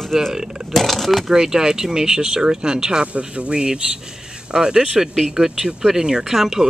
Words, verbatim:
The, the food grade diatomaceous earth on top of the weeds. Uh, this would be good to put in your compost